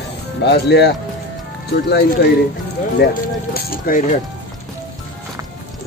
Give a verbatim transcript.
बस ले चोट लाइन कहीं रे ले कहीं रे